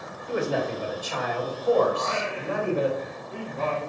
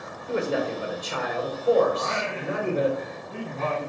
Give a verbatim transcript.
He was nothing but a child, of course, not even a...